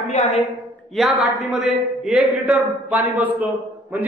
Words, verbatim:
बाटली आहे, या बाटलीमध्ये एक लिटर पाणी बसतं, म्हणजे